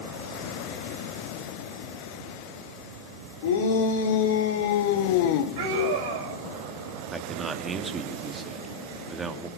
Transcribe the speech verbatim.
Ooh. I cannot answer you, he said, without